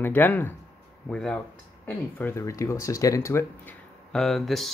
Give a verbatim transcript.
And again, without any further ado, let's just get into it. Uh, this